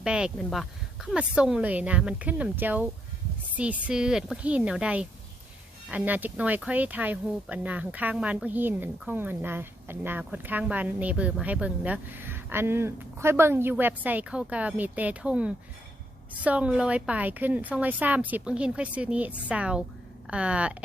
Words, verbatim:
แปลกๆมันบ่เข้ามาทรงเลยนะมันขึ้นนำเจ้าซีซื่อปักหินแนวใดอันนาจักน้อยค่อยทายฮูปอันนาข้างๆบ้านปักหินอันข้องอันนาอันนาคนข้างบ้านเนเบอร์มาให้เบิ่งเด้ออันค่อยเบิ่งอยู่เว็บไซต์เขาก็มีแต่ทงสองร้อยปลายขึ้นสองร้อยสามสิบปักหินค่อยซื้อนี้สาว